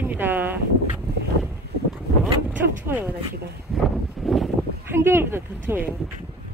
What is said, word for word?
입니다. 엄청 추워요. 날씨가 한겨울보다 더 추워요.